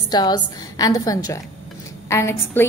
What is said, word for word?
stars, and the fungi, and explain